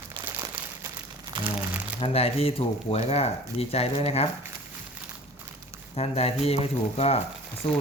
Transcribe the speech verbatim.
ท่านใดที่ถูกหวยก็ดีใจด้วยนะครับท่านใดที่ไม่ถูกก็สู้